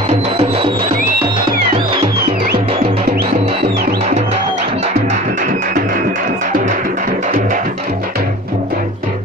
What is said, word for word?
(no speech)